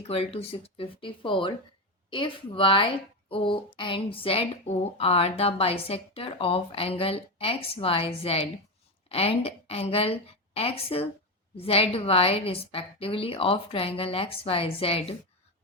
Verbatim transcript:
equal to six hundred fifty-four. If Y O and Z O are the bisector of angle X Y Z and angle X Z Y respectively of triangle X Y Z,